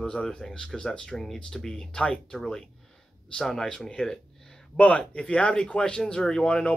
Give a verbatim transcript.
those other things, because that string needs to be tight to really sound nice when you hit it. But if you have any questions or you want to know